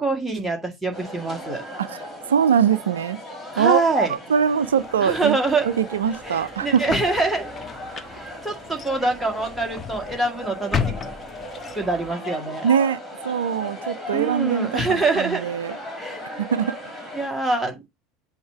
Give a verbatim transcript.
コーヒーに私よくします。あ、そうなんですね。お、はい。それもちょっとよく聞きました。でね、ちょっとこうなんか分かると選ぶの楽しくなりますよね。ね、そう、ちょっと選んでみたかったんで。いやー